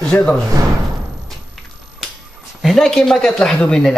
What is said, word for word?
زيد رجل. هنا كما كتلاحظوا بان